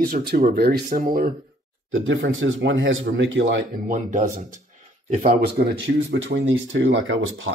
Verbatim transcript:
These are two are very similar. The difference is one has vermiculite and one doesn't. If I was going to choose between these two, like I was